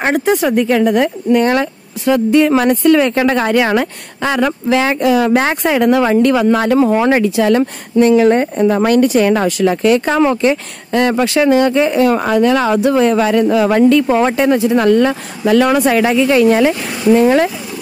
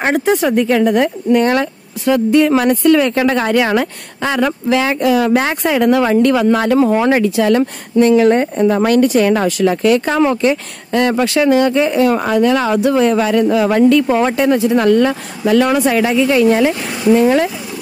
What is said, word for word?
അടുത്ത ശ്രദ്ധിക്കേണ്ടത് നിങ്ങൾ ശ്രദ്ധ മനസ്സിൽ വെക്കേണ്ട കാര്യമാണ്. കാരണം ബാക്ക് സൈഡിൽ നിന്ന് വണ്ടി വന്നാലും ഹോൺ അടിച്ചാലും നിങ്ങൾ എന്താ മൈൻഡ് ചെയ്യേണ്ട ആവശ്യമില്ല. കേൾക്കാമൊക്കെ, പക്ഷെ നിങ്ങൾക്ക് അതിനാൽ അത് വര വണ്ടി പോവട്ടെ എന്ന് വെച്ചിട്ട് നല്ല നല്ലോണം സൈഡാക്കി കഴിഞ്ഞാൽ നിങ്ങൾ